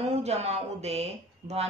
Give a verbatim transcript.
नऊ जमा उदे